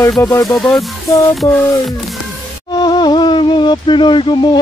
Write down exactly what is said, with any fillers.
Bye bye bye bye bye bye. Ay, mga Pinoy, kumuha